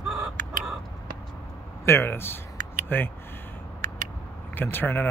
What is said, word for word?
There it is. See? You can turn it on.